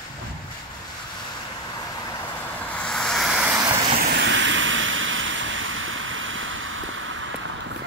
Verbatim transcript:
(no speech)